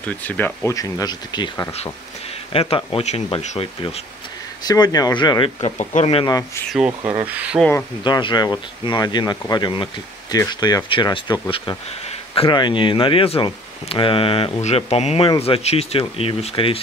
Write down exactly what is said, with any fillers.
чувствует себя очень даже таки хорошо. Это очень большой плюс. Сегодня уже рыбка покормлена, все хорошо. Даже вот на один аквариум, на те, что я вчера стеклышко крайне нарезал, э, уже помыл, зачистил и, скорее всего,